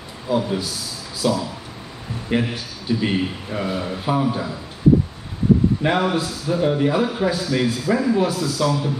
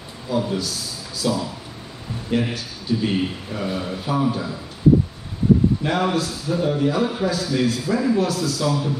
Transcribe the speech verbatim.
of this song yet to be uh, found out. Now, this, uh, the other question is, when was the song composed?